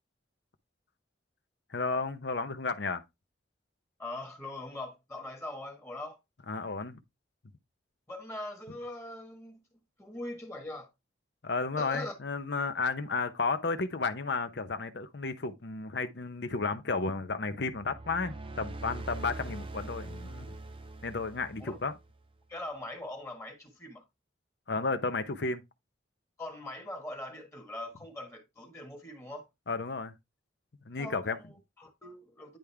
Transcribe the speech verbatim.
Hello ông, lâu lắm rồi không gặp nhỉ? À, lâu rồi không gặp. Dạo này sao rồi? Ổn không? À, ổn. Vẫn ờ, giữ ờ, thú vui chụp ảnh à? Ờ đúng rồi. Ờ, mà- À nhưng à có tôi thích chụp ảnh nhưng mà kiểu dạo này tôi không đi chụp hay đi chụp lắm, kiểu dạo này phim nó đắt quá ấy. Tầm van tầm ba trăm nghìn một cuốn thôi. Nên tôi ngại đi chụp Ủa, lắm. cái là máy của ông là máy chụp phim à? Ờ đúng rồi, tôi máy chụp phim. Còn máy mà gọi là điện tử là không cần phải tốn tiền mua phim đúng không? Ờ đúng rồi. Như kiểu Sao cái không đầu tư đầu tư